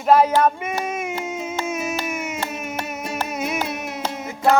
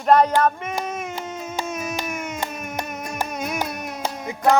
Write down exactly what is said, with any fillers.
আমি কা